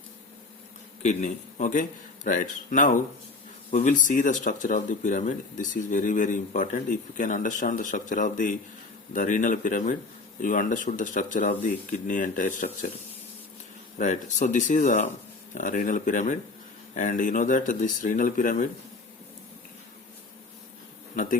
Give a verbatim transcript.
kidney. Okay, right. Now we will see the structure of the pyramid. This is very very important. If you can understand the structure of the the renal pyramid, you understood the structure of the kidney entire structure. Right. So this is a, a renal pyramid, and you know that this renal pyramid nothing